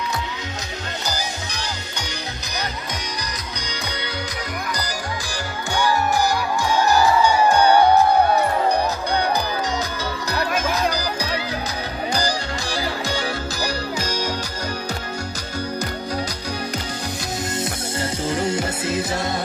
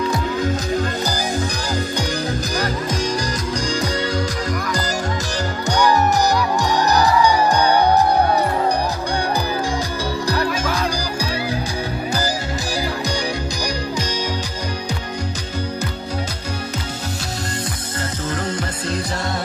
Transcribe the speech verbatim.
(no speech)